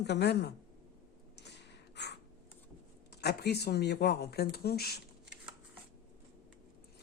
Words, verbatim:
quand même. A pris son miroir en pleine tronche.